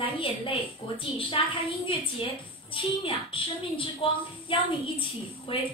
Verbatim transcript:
蓝眼泪国际沙滩音乐节，七秒生命之光，邀你一起回。